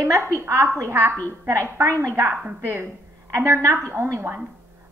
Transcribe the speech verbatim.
They must be awfully happy that I finally got some food, and they're not the only ones.